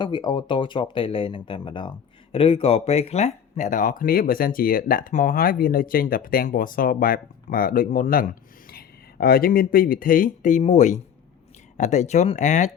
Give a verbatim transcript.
ទៅវាអូតូជាប់តេឡេនឹងតែម្ដងឬក៏ពេលខ្លះអ្នកទាំងអស់គ្នាបើសិនជាដាក់ថ្មហើយវានៅចេញតែផ្ទាំងពណ៌សបែបដូចមុនហ្នឹងអញ្ចឹងមានពីរវិធីទីមួយអតិថិជនអាច